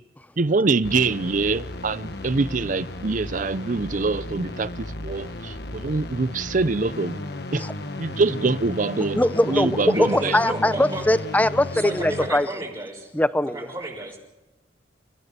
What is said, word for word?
You've won a game, yeah, and everything. Like, yes, I agree with a lot of stuff. The tactics work, but then you've said a lot of. You've just gone overboard, No, no, way no. What, what, overboard. what, I Like, have, I have not said, I have not said anything I'm like coming, I'm surprising. coming, guys. You are coming. I'm coming, guys.